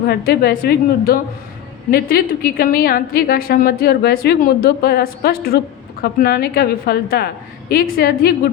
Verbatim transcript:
बढ़ते वैश्विक मुद्दों, नेतृत्व की कमी, आंतरिक असहमति और वैश्विक मुद्दों पर स्पष्ट रूप अपनाने का विफलता। एक से अधिक